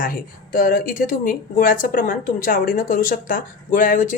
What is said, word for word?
आहे। तर इथे तुम्ही गुळाचं प्रमाण तुमच्या आवडीनं करू शकता। गुळाऐवजी